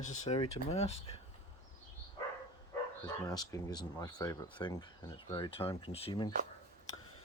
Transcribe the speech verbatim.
necessary to mask, because masking isn't my favourite thing and it's very time consuming.